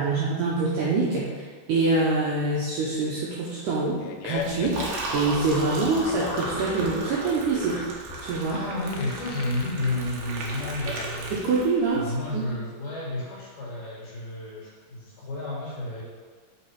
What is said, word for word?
un jardin botanique et heu, se se se trouve tout en haut, gratuit et c'est vraiment ça peut faire une très belle visite, tu vois? Ah oui, des fois j'ai vu des des C'est connu, hein? alors moi Mmh. je ouais, mais je crois que je pa je je je scrollais un peu, je fais